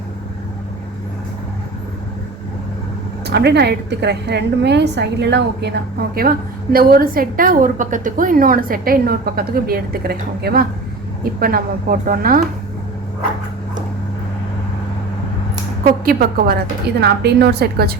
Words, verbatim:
அப்படியே நான் எடுத்துக்கிறேன். ரெண்டுமே சைட்லலாம் ஓகே தான். ஓகேவா? இந்த ஒரு செட்டை ஒரு பக்கத்துக்கும் இன்னொன்று செட்டை இன்னொரு பக்கத்துக்கும் இப்படி எடுத்துக்கிறேன். ஓகேவா? இப்போ நம்ம போட்டோன்னா கொக்கி பக்கம் வராது. இது நான் அப்படி இன்னொரு செட்டுக்கு வச்சுக்கிறேன்.